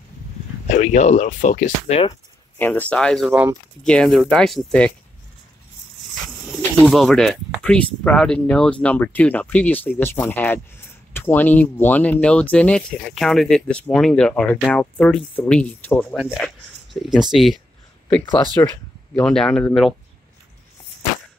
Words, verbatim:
There we go, a little focus there. And the size of them, again, they're nice and thick. Move over to pre-sprouted nodes number two. Now, previously, this one had twenty-one nodes in it. I counted it this morning. There are now thirty-three total in there. So you can see big cluster going down to the middle.